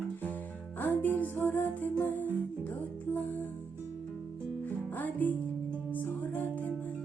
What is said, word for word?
а біль згоратиме дотла, а біль згоратиме.